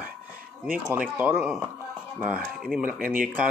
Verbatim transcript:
Ini konektor. Nah, ini merek N Y K